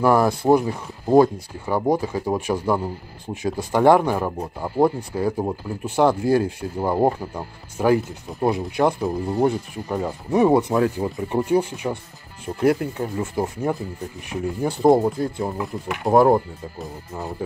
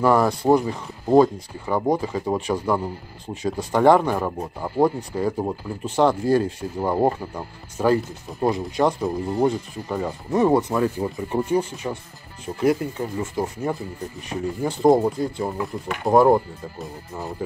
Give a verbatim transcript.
на сложных плотницких работах, это вот сейчас в данном случае это столярная работа, а плотницкая это вот плинтуса, двери, все дела, окна, там, строительство, тоже участвовал и вывозит всю коляску. Ну и вот, смотрите, вот прикрутил сейчас, все крепенько, люфтов нету, никаких щелей нет. Стол, вот видите, он вот тут вот поворотный такой вот, на вот